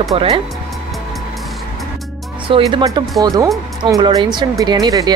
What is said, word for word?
போகிறேன். ஸோ இது மட்டும் போதும், உங்களோட இன்ஸ்டன்ட் பிரியாணி ரெடி